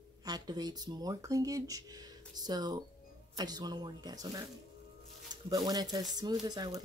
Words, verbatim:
activates more clingage, so I just want to warn you guys on that. But when it's as smooth as I would